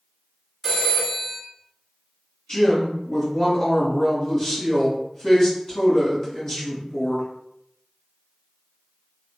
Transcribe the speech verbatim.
Jim, with one arm around Lucille, faced Toda at the instrument board.